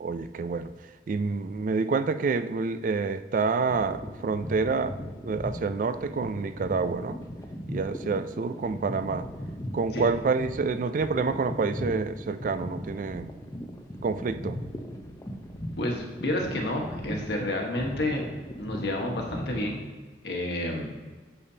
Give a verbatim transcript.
Oye, qué bueno. Y me di cuenta que eh, está frontera eh, hacia el norte con Nicaragua, ¿no? Y hacia el sur con Panamá. ¿Con cuál país? eh, No tiene problemas con los países cercanos, no tiene conflicto. Pues vieras que no, este, realmente nos llevamos bastante bien. Eh,